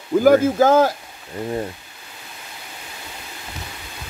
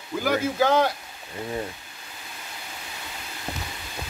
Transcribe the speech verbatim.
We Amen. Love you, God. Amen.